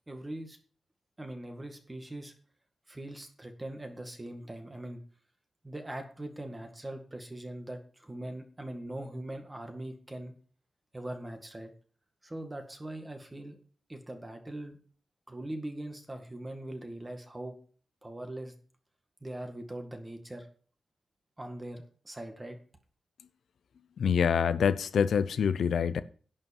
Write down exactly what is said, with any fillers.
every s- I mean every species feels threatened at the same time. I mean they act with a natural precision that human I mean no human army can ever match, right? So that's why I feel if the battle truly begins, the human will realize how powerless they are without the nature on their side, right? Yeah, that's that's absolutely right.